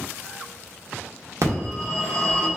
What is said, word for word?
(no speech)